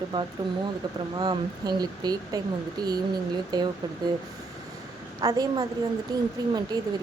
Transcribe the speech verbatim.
பாத்ரூமும் அதுக்கப்புறமா எங்களுக்கு break time வந்துட்டு ஈவினிங்லேயும் தேவைப்படுது. அதே மாதிரி வந்துட்டு இன்க்ரிமெண்ட்டே இது